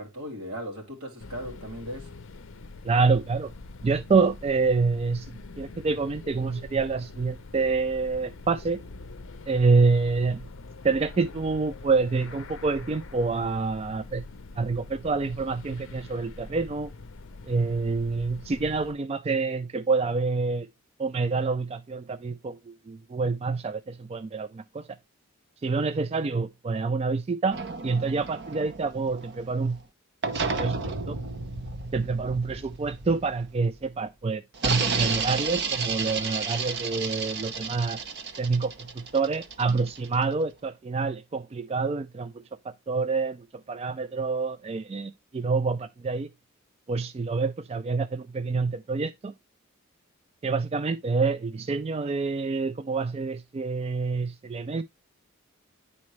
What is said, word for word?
Todo ideal, o sea, ¿tú te haces cargo también de eso? Claro, claro. Yo esto, eh, si quieres que te comente cómo sería la siguiente fase, eh, tendrías que tú pues dedicar un poco de tiempo a, a recoger toda la información que tienes sobre el terreno. Eh, si tiene alguna imagen que pueda ver o me da la ubicación también con Google Maps, a veces se pueden ver algunas cosas. Si veo necesario, pues hago una visita y entonces ya a partir de ahí te, hago, te preparo un presupuesto, te preparo un presupuesto para que sepas pues tanto los horarios como los horarios de los demás técnicos constructores aproximado. Esto al final es complicado, entran muchos factores, muchos parámetros eh, y luego pues, a partir de ahí, pues si lo ves, pues habría que hacer un pequeño anteproyecto que básicamente es el diseño de cómo va a ser ese, ese elemento,